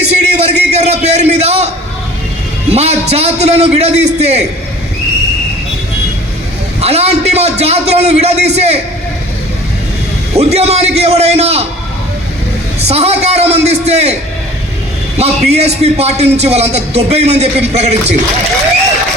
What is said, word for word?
A B C D వర్గీకరణ పేరు మీద మా జాతులను విడదీస్తే, అలాంటి మా జాతులను విడదీసే ఉద్యమానికి ఎవరైనా సహకారం అందిస్తే మా బీఎస్పీ పార్టీ నుంచి వాళ్ళంతా దొబ్బేయమని చెప్పి ప్రకటించింది.